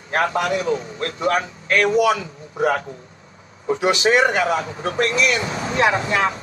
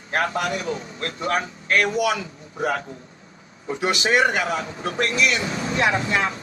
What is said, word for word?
Nyatane lho, wedokan ewon beraku. Bodo sir karo aku, bodo pengin. Iki arep nyapa.